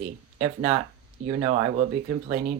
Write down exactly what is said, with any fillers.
If not, you know I will be complaining